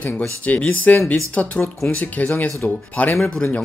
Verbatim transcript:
된 것이지 미스 앤 미스터 트롯 공식 계정에서도 바램을 부른